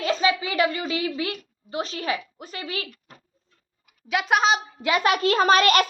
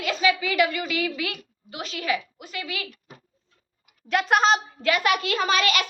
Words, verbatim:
इसमें पीडब्ल्यूडी भी दोषी है, उसे भी जज साहब जैसा कि हमारे